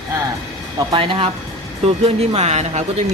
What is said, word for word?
อ่าต่อไปนะครับตัวเครื่องที่มานะครับก็จะมี